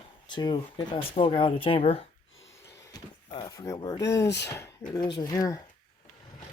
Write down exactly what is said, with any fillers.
to get that smoke out of the chamber. I forget where it is. Here it is right here.